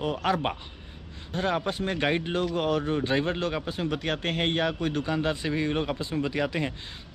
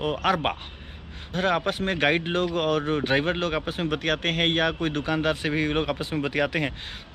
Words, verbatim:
अरबा। उधर आपस में गाइड लोग और ड्राइवर लोग आपस में बतियाते हैं या कोई दुकानदार से भी लोग आपस में बतियाते हैं।